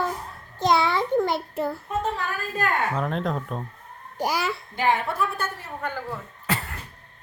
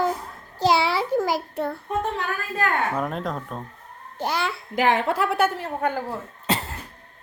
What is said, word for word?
क्या কি মারতো কত মারা নাই দা মারা নাই দা হতো क्या দা কথা পতা তুমি ককার লগত